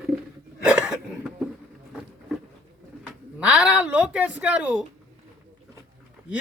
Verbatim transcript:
నారా లోకేష్ గారు